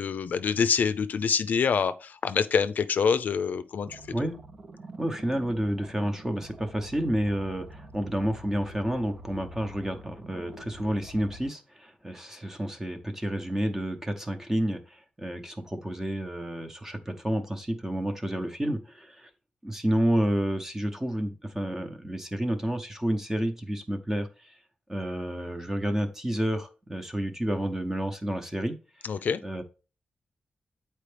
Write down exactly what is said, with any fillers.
Heu, bah, de déci de te décider à à mettre quand même quelque chose, heu, comment tu fais, toi? Ouais. Ouais, au final, ouais, de de faire un choix, bah, c'est pas facile, mais heu, bon, au bout d'un moment, il faut bien en faire un. Donc pour ma part, je regarde par heu, très souvent les synopsis. Heu, ce sont ces petits résumés de quatre cinq lignes, heu, qui sont proposés, heu, sur chaque plateforme en principe, au moment de choisir le film. Sinon, heu, si je trouve une enfin, heu, les séries notamment, si je trouve une série qui puisse me plaire, heu, je vais regarder un teaser, heu, sur YouTube avant de me lancer dans la série. OK. Heu